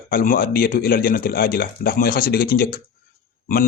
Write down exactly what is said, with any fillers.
al muaddiyatu ilal jannatil ajila ndax mooy xasida ga ci njëkk mën